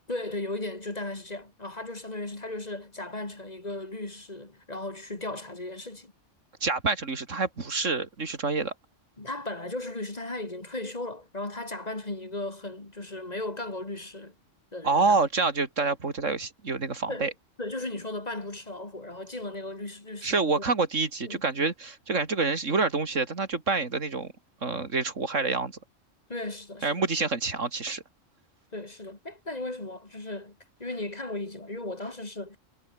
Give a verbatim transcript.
对对，有一点就大概是这样。然后他就相当于是他就是假扮成一个律师，然后去调查这件事情。假扮成律师，他还不是律师专业的。他本来就是律师，但他已经退休了，然后他假扮成一个很就是没有干过律师的人，然后哦，这样就大家不会对他有有那个防对备。对，就是你说的扮猪吃老虎，然后进了那个律师律师事务所。是我看过第一集，就感觉就感觉这个人是有点东西的，但他就扮演的那种嗯人畜无害的样子，对，是的，是的。但是目的性很强。其实对，是的。哎，那你为什么就是因为你看过一集嘛？因为我当时是